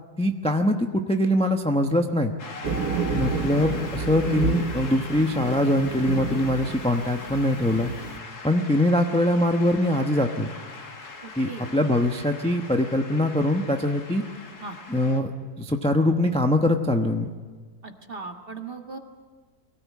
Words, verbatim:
ती काय माहिती कुठे गेली मला समजलंच नाही. मतलब असं तिने अ, दुसरी शाळा जॉइन केली. मग तिने माझ्याशी कॉन्टॅक्ट पण नाही ठेवला. पण तिने दाखवलेल्या मार्गावर मी आजही जातो, की ओके. आपल्या भविष्याची परिकल्पना करून त्याच्यासाठी हां. अ, सुचारू रूपाने कामं करत चाललोय मी. अच्छा. पण मग